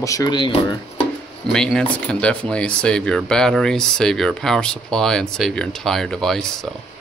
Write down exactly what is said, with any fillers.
Troubleshooting or maintenance can definitely save your batteries, save your power supply, and save your entire device. So